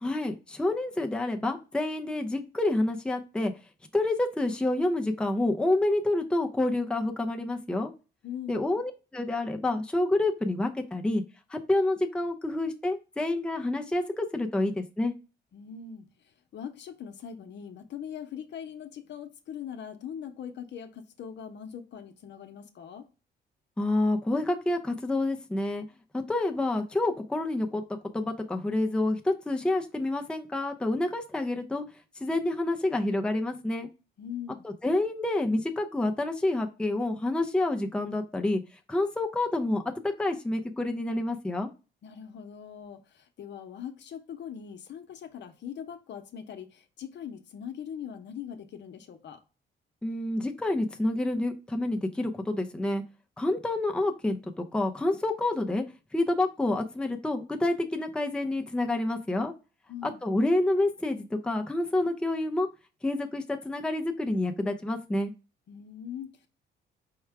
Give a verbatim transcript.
はい、少人数であれば全員でじっくり話し合って一人ずつ詩を読む時間を多めに取ると交流が深まりますよ。で、うん。大人数であれば小グループに分けたり発表の時間を工夫して全員が話しやすくするといいですね。うん。ワークショップの最後にまとめや振り返りの時間を作るなら、どんな声かけや活動が満足感につながりますか？ああ、声掛けや活動ですね。例えば、今日心に残った言葉とかフレーズを一つシェアしてみませんかと促してあげると自然に話が広がりますね。うん。あと、全員で短く新しい発見を話し合う時間だったり、感想カードも温かい締めくくりになりますよ。なるほど。では、ワークショップ後に参加者からフィードバックを集めたり、次回につなげるには何ができるんでしょうか？うん、次回につなげるためにできることですね。簡単なアーケードとか感想カードでフィードバックを集めると具体的な改善につながりますよ。あと、お礼のメッセージとか感想の共有も継続したつながりづくりに役立ちますね。うん。